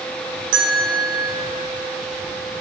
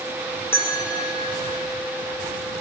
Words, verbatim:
(no speech)